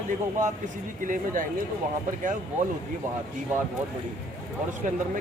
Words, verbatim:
देखो आप किसी भी किले में जाएंगे तो वहाँ पर क्या है, वॉल होती है बाहर, दीवार बहुत बड़ी, और उसके अंदर में